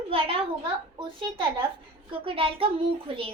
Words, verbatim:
बड़ा होगा उसी तरफ क्रोकोडाइल का मुंह खुलेगा।